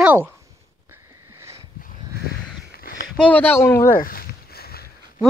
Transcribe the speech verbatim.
hell? What about that one over there?